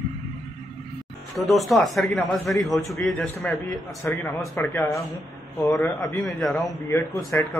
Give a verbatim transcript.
तो दोस्तों असर की नमाज़ मेरी हो चुकी है। जस्ट मैं अभी असर की नमाज़ पढ़ के आया हूँ और अभी मैं जा रहा हूँ बियर्ड को सेट कर